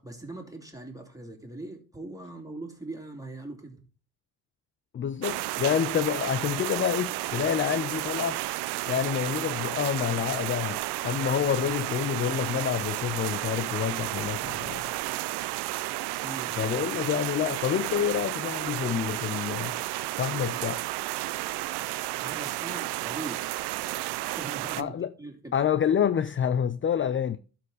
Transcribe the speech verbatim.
بس ده ما تعبش عليه بقى في حاجه زي كده ليه؟ هو مولود في بيئه مهيئه له كده. بالظبط. ده انت بقى عشان كده بقى ايه تلاقي العيال دي طالعه يعني ميمونه في بقها مع العقل ده. اما هو الراجل فاهمني بيقول لك نلعب بالصفر ومش عارف يوسع ومسح. مم. فبقول لك يعني لا. طب انت ايه رايك يا صاحبي في ال في ال في احمد سعد؟ احمد سعد غريب. آه، لا غريب كده. انا بكلمك بس على مستوى الاغاني.